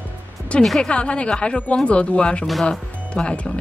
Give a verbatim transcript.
就你可以看到它那个还是光泽度啊什么的都还挺那。